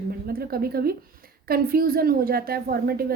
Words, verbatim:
मतलब कभी कभी कन्फ्यूज़न हो जाता है फॉर्मेटिव